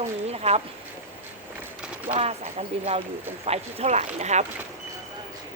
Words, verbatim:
ตรงนี้นะครับว่าสายการบินเราอยู่ตรงไฟล์ที่เท่าไหร่นะครับ